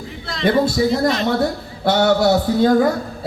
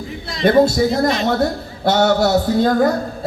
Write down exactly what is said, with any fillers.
এবং সেখানে আমাদের সিনিয়ররা